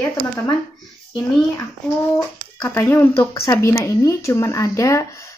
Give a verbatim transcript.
Ya teman-teman, ini aku katanya untuk Sabina ini cuman ada